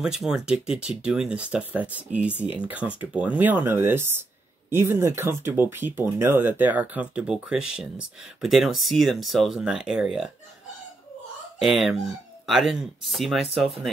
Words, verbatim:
much more addicted to doing the stuff that's easy and comfortable. And we all know this. Even the comfortable people know that there are comfortable Christians, but they don't see themselves in that area. And I didn't see myself in that